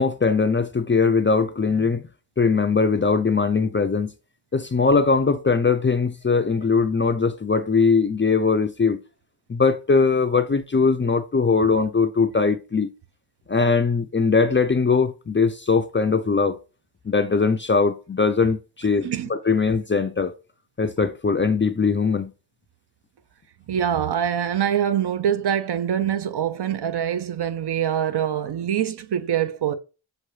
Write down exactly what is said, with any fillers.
of tenderness to care without clinging to remember without demanding presence. A small account of tender things uh, include not just what we gave or received, but uh, what we choose not to hold on to too tightly. And in that letting go, this soft kind of love that doesn't shout, doesn't chase, but remains gentle, respectful, and deeply human. Yeah, I, and I have noticed that tenderness often arrives when we are uh, least prepared for.